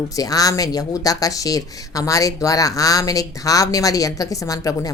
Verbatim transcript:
रूप से। आमीन। यहूदा का शेर हमारे द्वारा आमीन एक धावने वाले यंत्र के समान प्रभु ने